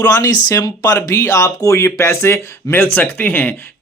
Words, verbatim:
पुरानी सिम पर भी आपको ये पैसे मिल सकते हैं।